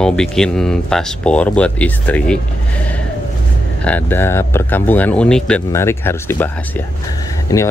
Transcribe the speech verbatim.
Mau bikin paspor buat istri, ada perkampungan unik dan menarik harus dibahas ya. Ini